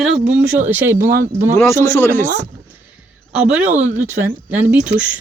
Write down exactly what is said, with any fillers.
Biraz bulmuş şey buna bunalmış olabiliriz. Ama abone olun lütfen. Yani bir tuş.